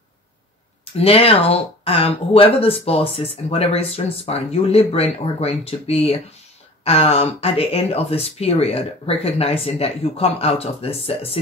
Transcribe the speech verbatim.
now, um, whoever this boss is and whatever is transpiring, you Libran are going to be um, at the end of this period, recognizing that you come out of this situation